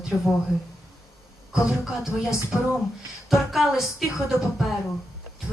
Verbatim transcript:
тривоги, коли рука твоя з пером торкалась тихо до паперу.